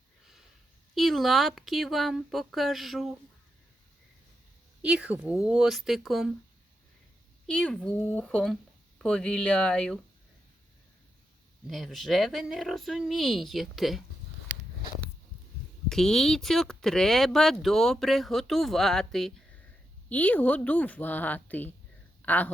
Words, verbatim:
І лапки вам покажу, і хвостиком, і вухом повіляю. Невже ви не розумієте? Кицьок треба добре готувати і годувати. А